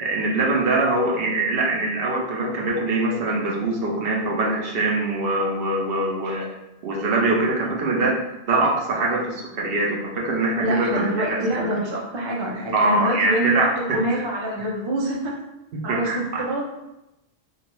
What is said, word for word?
ان بلبن ده هو يعني لا، ان الاول كل واحد كان بياكل ايه مثلا بسبوسه وكنافه وبلح الشام و... و... و... و... والزلابيه وكده، كان فاكر ان ده ده اقصى حاجه في السكريات، وكان فاكر ان احنا لا كده ده دلوقتي لا، ده مش اكتر حاجه ولا حاجه، انا اه دلوقتي يعني بقيت كده. احط كنافه على الجلوكوز على الشوكولاته.